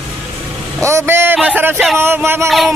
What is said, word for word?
Oh, be, masarap siya, mama.